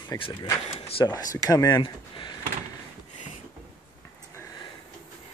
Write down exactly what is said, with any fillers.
Thanks, Edred. So as we come in,